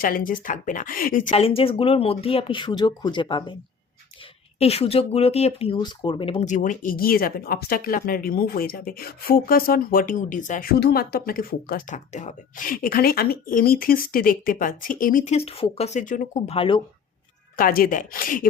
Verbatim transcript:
Challenges থাকবে না। এই চ্যালেঞ্জেসগুলোর মধ্যেই আপনি সুযোগ খুঁজে পাবেন, এই সুযোগগুলোকেই আপনি ইউজ করবেন এবং জীবনে এগিয়ে যাবেন। অবস্টাকেল আপনার রিমুভ হয়ে যাবে। Focus on what you desire, শুধুমাত্র আপনাকে ফোকাস থাকতে হবে। এখানে আমি এমিথিস্ট দেখতে পাচ্ছি, এমিথিস্ট ফোকাসের জন্য খুব ভালো কাজে দেয়